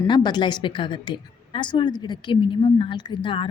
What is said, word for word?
ಬದಲಾಯಿಸಬೇಕಾಗತ್ತೆ. ದಾಸವಾಳದ ಗಿಡಕ್ಕೆ ಮಿನಿಮಮ್ ನಾಲ್ಕರಿಂದ ಆರು